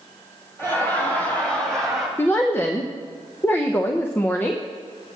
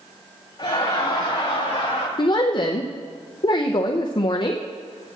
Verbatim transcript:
London? Are you going this morning?